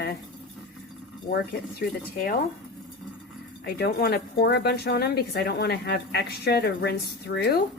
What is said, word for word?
work it through the tail. I don't want to pour a bunch on them because I don't want to have extra to rinse through.